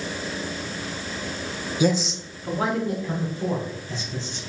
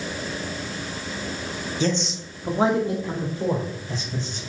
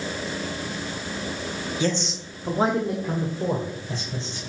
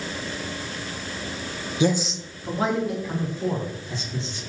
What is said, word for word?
Yes, but why didn't it come before? That's necessary.